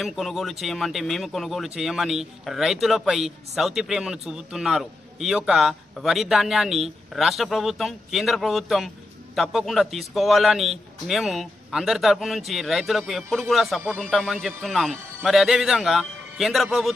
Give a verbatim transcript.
మేము కొనుగోలు చేయమంటే మేము కొనుగోలు చేయమని రైతులపై సౌతి ప్రేమను చూపుతున్నారు. ఈ యొక్క వరి ధాన్యాన్ని రాష్ట్ర ప్రభుత్వం, కేంద్ర ప్రభుత్వం తప్పకుండా తీసుకోవాలని మేము అందరి తరపు నుంచి రైతులకు ఎప్పుడు కూడా సపోర్ట్ ఉంటామని చెప్తున్నాము. మరి అదేవిధంగా కేంద్ర ప్రభుత్వం